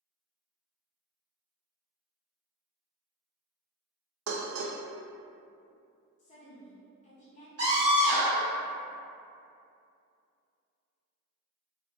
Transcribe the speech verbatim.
Suddenly, at the end